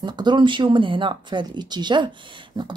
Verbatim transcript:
نقدروا نمشيو من هنا في هذا الاتجاه، نقدروا